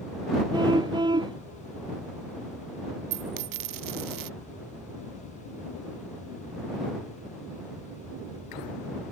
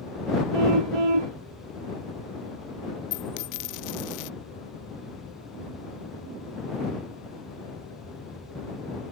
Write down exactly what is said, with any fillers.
(no speech)